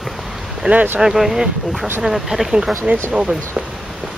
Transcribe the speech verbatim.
And now it's time to go here and crossing over Pelican Crossing into Albans.